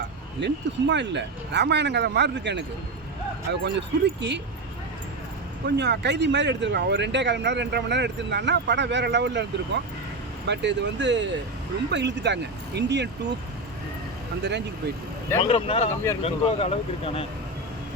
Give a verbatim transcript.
Length சும்மா இல்லை, ராமாயணம் கதை மாதிரி இருக்குது எனக்கு. அதை கொஞ்சம் சுருக்கி கொஞ்சம் கைதி மாதிரி எடுத்துக்கலாம். ஒரு ரெண்டே கால் மணி நேரம் ரெண்டரை மணி நேரம் எடுத்துருந்தாங்கன்னா படம் வேறு லெவலில் இருந்திருக்கும். பட் இது வந்து ரொம்ப இழுத்துட்டாங்க. இந்தியன் டூ அந்த ரேஞ்சுக்கு போயிட்டு அளவுக்கு இருக்கானே.